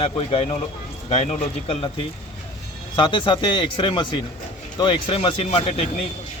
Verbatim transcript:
કોઈ ગાયનો ગાયનોલોજિકલ નથી. સાથે સાથે એક્સરે મશીન, તો એક્સરે મશીન માટે ટેકનિક